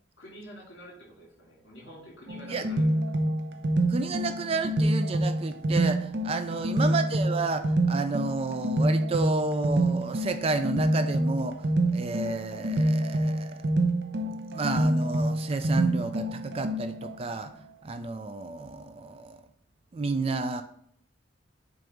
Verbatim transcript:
国じゃなくなるってことですかね。日本って国がなくなる。国がなくなるっていうんじゃなくって、あの今まではあの割と世界の中でも、えー、まああの生産量が高かったりとか、あのみんな